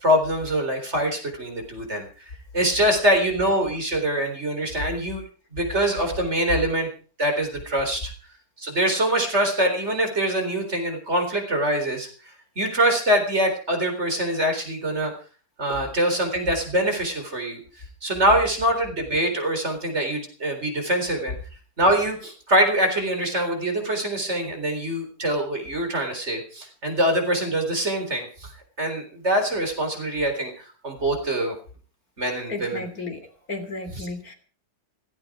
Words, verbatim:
problems or like fights between the two then. It's just that you know each other and you understand you because of the main element that is the trust. So there's so much trust that even if there's a new thing and conflict arises, you trust that the act- other person is actually gonna uh, tell something that's beneficial for you. So now it's not a debate or something that you uh, be defensive in. Now you try to actually understand what the other person is saying, and then you tell what you're trying to say, and the other person does the same thing. And that's a responsibility, I think, on both the men and women. Exactly, exactly.